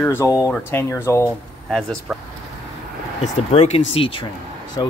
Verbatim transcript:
years old or ten years old has this problem. It's the broken seat trim. So